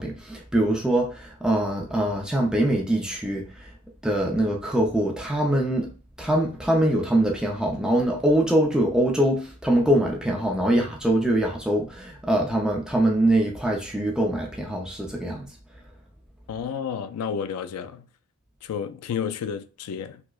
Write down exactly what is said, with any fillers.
比如说呃呃像北美地区的那个客户，他们他们他们有他们的偏好，然后呢欧洲就有欧洲他们购买的偏好，然后亚洲就有亚洲呃他们他们那一块区域购买的偏好，是这个样子。哦，那我了解了，就挺有趣的职业。